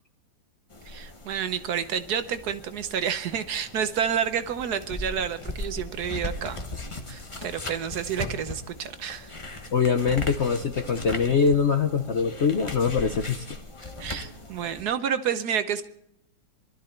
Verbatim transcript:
Bueno, Nico, ahorita yo te cuento mi historia. No es tan larga como la tuya, la verdad, porque yo siempre he vivido acá. Pero pues no sé si la quieres escuchar. Obviamente, como si te conté mi vida y no me vas a contar lo tuya, no me parece justo. Bueno, no, pero pues mira que es